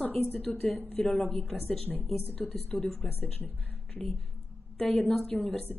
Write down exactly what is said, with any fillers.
są instytuty filologii klasycznej, instytuty studiów klasycznych, czyli te jednostki uniwersyteckie,